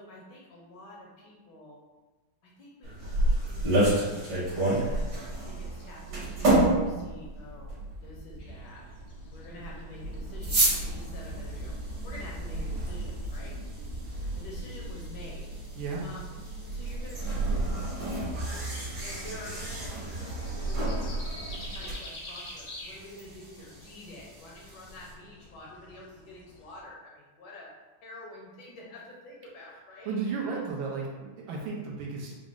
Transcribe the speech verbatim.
Left, take one. Tapped into see, oh, this is bad. We're gonna have to make a decision instead of whether you're, we're gonna have to make a decision, right? The decision was made. Yeah. Um, so you're gonna, if there are kind of a process, what are we gonna do here? D-Day, running from that beach while everybody else is getting slaughtered. I mean, what a harrowing thing to have to think about, right? But you're right though that like I think the biggest